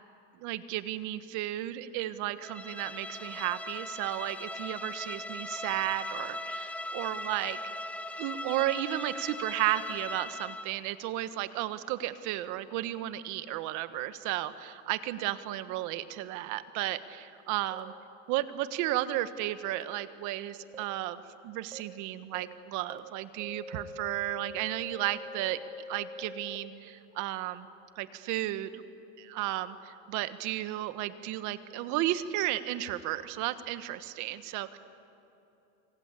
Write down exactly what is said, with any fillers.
like, giving me food is, like, something that makes me happy, so, like, if he ever sees me sad or or, like oo or even, like, super happy about something, it's always like, "Oh, let's go get food," or, like, "What do you wanna eat?" or whatever, so I can definitely relate to that, but, um, what what's your other favorite, like, ways of receiving, like, love? Like, do you prefer like, I know you like the like, giving, um, like, food, um, but do you, like do you like well, you said you're an introvert, so that's interesting, so